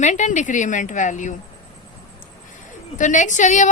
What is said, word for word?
and decrement value. तो next चलिए